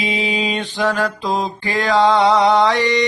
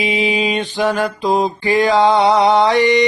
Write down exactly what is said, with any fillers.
ਸੰਤੋਖ ਆਏ